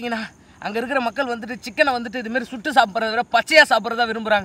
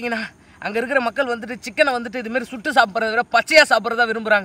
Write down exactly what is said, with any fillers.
அங்கே இருக்கிற மக்கள் வந்துட்டு சிக்கனை வந்துட்டு இதுமாரி சுட்டு சாப்பிட்றத விட பச்சையாக சாப்பிட்றதா விரும்புகிறாங்க.